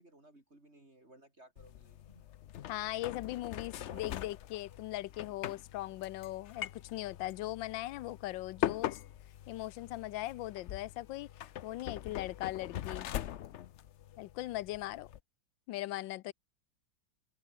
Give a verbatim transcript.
के रोना बिल्कुल भी नहीं है, वरना क्या करोगे। हाँ ये सभी मूवीज देख देख के तुम लड़के हो स्ट्रांग बनो, ऐसा कुछ नहीं होता। जो मना है ना वो करो, जो इमोशन समझ आए वो दे दो। ऐसा कोई वो नहीं है कि लड़का लड़की, बिल्कुल मजे मारो, मेरा मानना तो